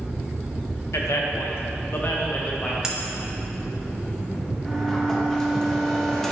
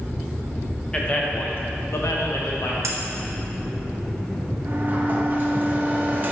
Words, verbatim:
At that point, the battle ended by